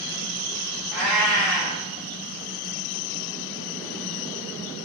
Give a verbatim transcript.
(no speech)